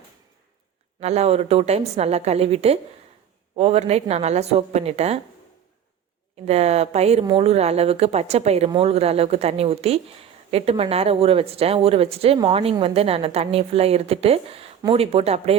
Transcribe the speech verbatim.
நல்லா ஒரு two times நல்லா கழுவிட்டு ஓவர் நைட் நான் நல்லா சோக் பண்ணிட்டேன். இந்த பயிர் மூழ்கிற அளவுக்கு, பச்சை பயிர் மூழ்கிற அளவுக்கு தண்ணி ஊற்றி எட்டு மணி நேரம் ஊற வச்சுட்டேன். ஊற வச்சுட்டு மார்னிங் வந்து நான் தண்ணி ஃபுல்லாக எடுத்துட்டு மூடி போட்டு அப்படியே